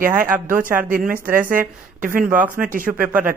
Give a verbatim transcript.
है। आप दो चार दिन में इस तरह से टिफिन बॉक्स में टिश्यू पेपर रख